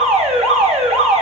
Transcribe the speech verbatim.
(no speech)